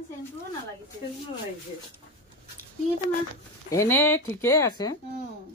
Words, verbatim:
চেন্টুও নালাগিছে চেন্টু নালাগিছে ঠিক আছে মা এনে ঠিকই আছে